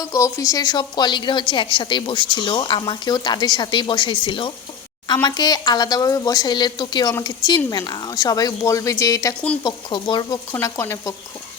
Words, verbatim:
অফিসের সব কলিগরা হচ্ছে একসাথেই বসছিল, আমাকেও তাদের সাথেই বসাইছিল। আমাকে আলাদাভাবে বসাইলে তো কেউ আমাকে চিনবে না, সবাই বলবে যে এটা কোন পক্ষ, বর পক্ষ না কনে পক্ষ।